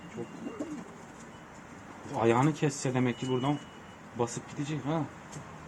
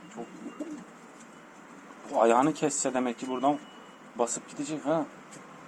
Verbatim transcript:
Çok... Bu ayağını kesse demek ki buradan basıp gidecek ha.